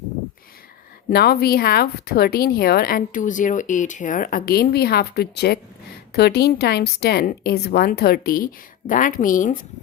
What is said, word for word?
Now we have thirteen here and two hundred eight here. Again we have to check. thirteen times ten is one hundred thirty. That means